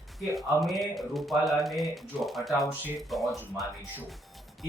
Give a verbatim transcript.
કે અમે રૂપાલાને જો હટાવશે તો જ માનીશું.